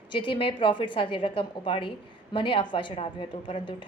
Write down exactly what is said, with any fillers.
જેથી મેં પ્રોફિટ સાથે રકમ ઉપાડી મને આપવા જણાવ્યું હતું, પરંતુ